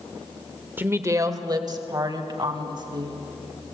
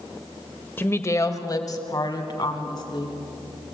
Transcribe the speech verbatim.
Jimmy Dale's lips parted ominously.